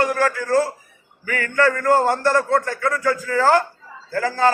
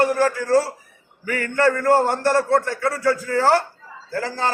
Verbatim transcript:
కట్టిర్రు. మీ ఇండ్ల విలువ వందల కోట్లు ఎక్కడి నుంచి వచ్చినాయో తెలంగాణ